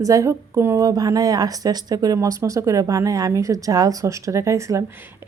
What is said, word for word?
যাই হোক কোনোভাবে বানায় আস্তে আস্তে করে মশমশা করে বানায় আমি একটু ঝাল সসটা খাইছিলাম।